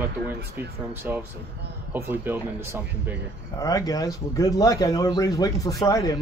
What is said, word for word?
Let the win speak for themselves and hopefully build into something bigger. All right, guys. Well, good luck. I know everybody's waiting for Friday.